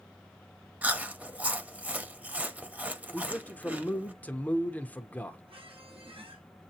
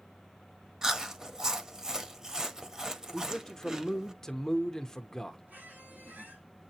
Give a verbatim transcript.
We drifted from mood to mood and forgot.